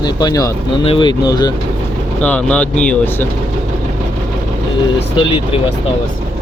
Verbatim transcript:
Непонятно, не видно вже. А, на одній ось. сто літрів осталось.